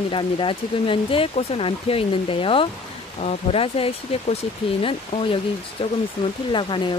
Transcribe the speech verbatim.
이랍니다. 지금 현재 꽃은 안 피어 있는데요. 어, 보라색 시계꽃이 피는 어, 여기 조금 있으면 필라고 하네요.